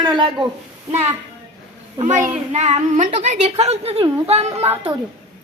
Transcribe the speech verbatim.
લાગો ના અમારી ના મને તો કઈ દેખાડું જ નથી. હું તો આમ આવતો રહ્યો.